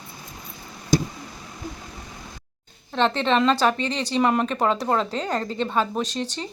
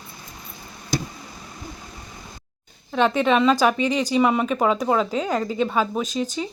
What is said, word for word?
রাতের রান্না চাপিয়ে দিয়েছি মাম্মাকে পড়াতে পড়াতে। একদিকে ভাত বসিয়েছি,